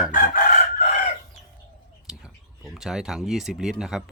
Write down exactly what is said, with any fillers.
นี่ครับผมใช้ถังยี่สิบลิตรนะครับ